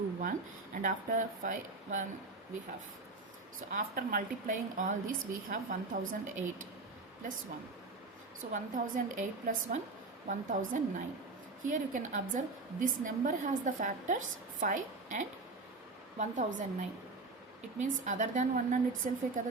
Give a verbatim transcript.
one, and after five, one we have. So after multiplying all these, we have one thousand eight plus one. So one thousand eight plus one, one thousand nine. Here you can observe this number has the factors five and one thousand nine. It means other than one and itself.